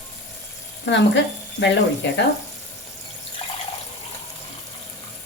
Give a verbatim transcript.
അപ്പോൾ നമുക്ക് വെള്ളം ഒഴിക്കാം കേട്ടോ.